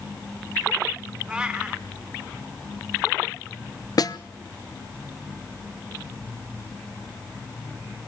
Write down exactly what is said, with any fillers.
(no speech)